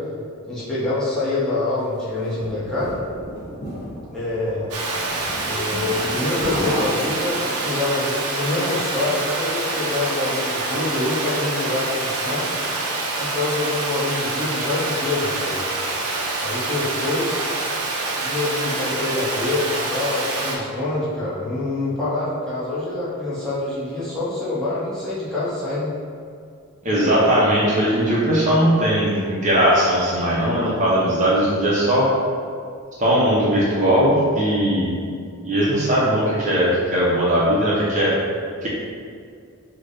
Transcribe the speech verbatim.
A gente pegava, saía da aula, antigamente molecada, é, não parava em casa. Hoje a criançada hoje em dia só no celular, nem sair de casa sai, né? Exatamente. Hoje em dia o pessoal não tem interação assim mais não, né? Não fala amizade, hoje em dia é só, só um mundo virtual e, e eles não sabem não, o que que é, o que que é o mundo da vida, né? O que que é